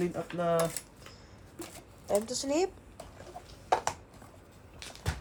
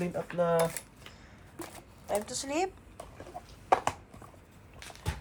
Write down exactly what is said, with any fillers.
Clean up na. Time to sleep?